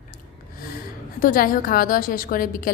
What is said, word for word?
তো যাই হোক, খাওয়া দাওয়া শেষ করে বিকেল